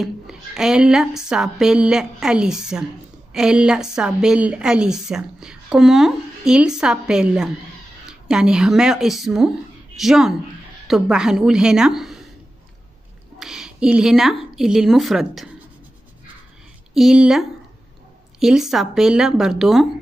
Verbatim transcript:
Elle s'appelle Alice. Elle s'appelle Alice. Comment il s'appelle؟ يعني ما اسمه؟ جون. طب هنقول هنا il هنا اللي المفرد. il il s'appelle pardon